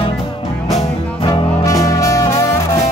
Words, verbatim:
(no speech)